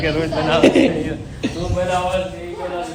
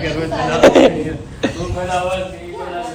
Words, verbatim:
રોજ બનાવે તું બનાવે